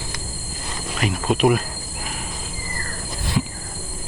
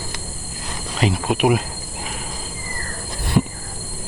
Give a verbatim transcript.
Ay, naputol.